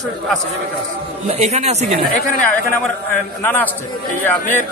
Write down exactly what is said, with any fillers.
আছে এখানে আছে কিনা? এখানে এখানে আমার নানা আসছে এই মেয়ের